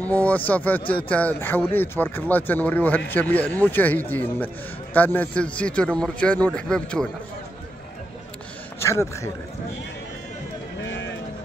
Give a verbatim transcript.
مواصفات تاع الحولي تبارك الله تنوريوها لجميع المشاهدين قناة الزيتون ومرجان والحباب تونه. شحال هاد الخيرات؟